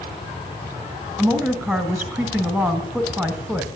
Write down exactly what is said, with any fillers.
A motor car was creeping along foot by foot,